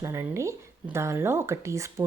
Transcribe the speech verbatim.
దానిలో ఒక tea spoon